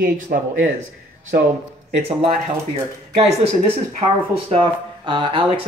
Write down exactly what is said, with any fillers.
pH level is. So it's a lot healthier. Guys, listen, this is powerful stuff. Uh, Alex